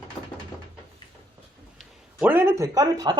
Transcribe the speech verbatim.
원래는 대가를 받아